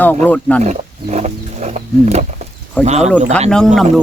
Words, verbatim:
ออกรถนั่นอืมเขาจะเอารถคันนึงนำ